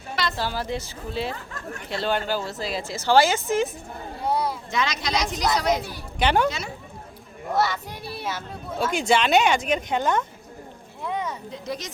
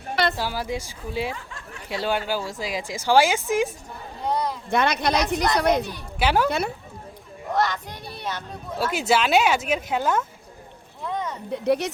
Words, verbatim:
আমাদের স্কুলের খেলোয়াড়রা বসে গেছে। সবাই এসছিস? যারা খেলাইছিলি সবাই? কেন কেন ও কি জানে আজকের খেলা?